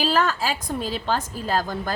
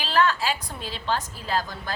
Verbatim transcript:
पहला x मेरे पास eleven by